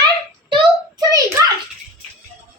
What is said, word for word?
One, two, three, go!